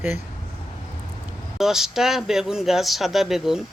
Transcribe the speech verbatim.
দশটা বেগুন গাছ, সাদা বেগুন